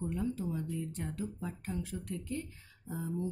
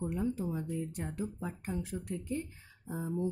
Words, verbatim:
করলাম তোমাদের যাদব পাঠ্যাংশ থেকে